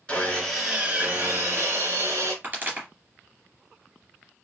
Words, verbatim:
(no speech)